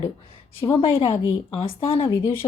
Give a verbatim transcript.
శివబైరాగి ఆస్థాన విదూషకుడు